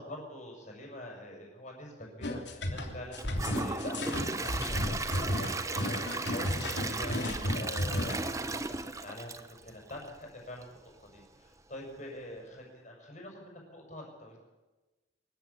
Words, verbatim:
برضه سليمة آآ إن هو نسبة كبيرة من الناس فعلًا آآ لأ عليها حساسية، أنت عندك حق فعلًا في النقطة دي. طيب آآ خل خلّيني آخُد منّك نقطة أنت قُلت